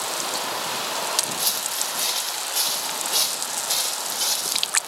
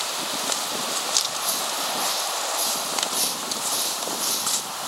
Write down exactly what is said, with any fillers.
(no speech)